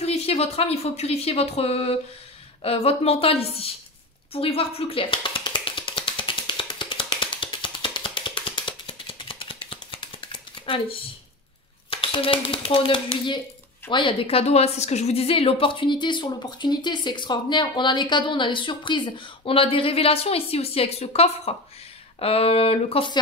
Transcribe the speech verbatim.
purifier votre âme, il faut purifier votre, euh, euh, votre mental ici, pour y voir plus clair. Allez, semaine du trois au neuf juillet. Ouais, il y a des cadeaux, hein, c'est ce que je vous disais, l'opportunité sur l'opportunité, c'est extraordinaire. On a les cadeaux, on a les surprises, on a des révélations ici aussi avec ce coffre. Euh, le coffre